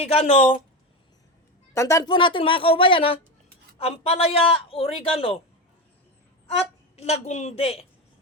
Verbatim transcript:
Oregano. Tandaan po natin mga kaubayan ha. Ampalaya, oregano, at lagundi.